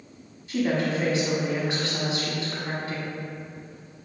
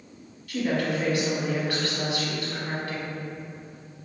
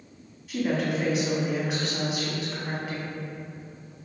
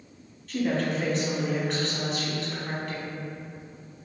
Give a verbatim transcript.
She bent her face over the exercise she was correcting.